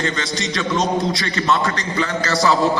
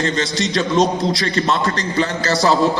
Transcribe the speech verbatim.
Vestige जब लोग पूछे कि मार्केटिंग प्लान कैसा होता